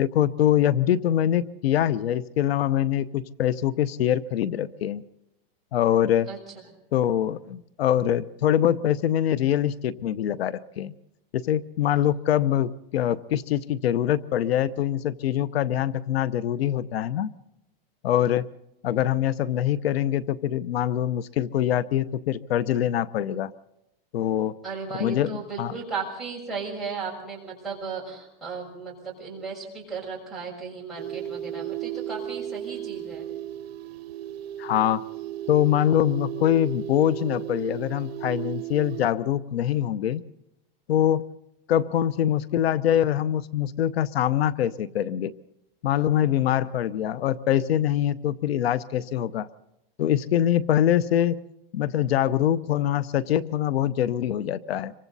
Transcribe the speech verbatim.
देखो, तो एफडी तो मैंने किया ही है। इसके अलावा मैंने कुछ पैसों के शेयर खरीद रखे हैं। और अच्छा। तो और थोड़े बहुत पैसे मैंने रियल एस्टेट में भी लगा रखे हैं। जैसे मान लो कब क्या- किस चीज़ की जरूरत पड़ जाए, तो इन सब चीज़ों का ध्यान रखना जरूरी होता है ना। और अगर हम यह सब नहीं करेंगे तो फिर मान लो मुश्किल कोई आती है तो फिर कर्ज लेना पड़ेगा। अरे तो वाह, ये मुझे, तो हाँ, बिल्कुल काफी सही है। आपने मतलब अ, अ, मतलब इन्वेस्ट भी कर रखा है कहीं मार्केट वगैरह में, तो ये तो काफी सही चीज है। हाँ, तो मान लो कोई बोझ न पड़े अगर हम फाइनेंशियल जागरूक नहीं होंगे, तो कब कौन सी मुश्किल आ जाए और हम उस मुश्किल का सामना कैसे करेंगे। मान लो मैं बीमार पड़ गया और पैसे नहीं है तो फिर इलाज कैसे होगा। तो इसके लिए पहले से मतलब जागरूक होना, सचेत होना बहुत जरूरी हो जाता है।